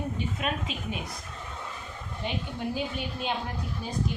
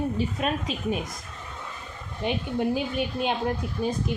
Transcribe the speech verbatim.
different thickness, right, કે બંને પ્લેટની આપણે થિકનેસ કેવી